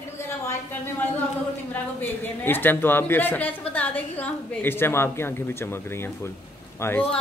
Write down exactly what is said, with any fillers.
इस टाइम तो आप भी इस टाइम आपकी आंखें भी चमक रही हैं फुल।